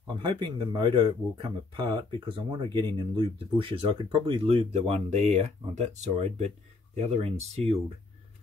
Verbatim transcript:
I'm hoping the motor will come apart because I want to get in and lube the bushes. I could probably lube the one there on that side, but the other end's sealed.